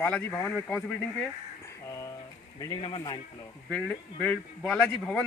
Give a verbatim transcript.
बालाजी भवन में कौन सी बिल्डिंग पे? Building number nine floor. Building Balaji भवन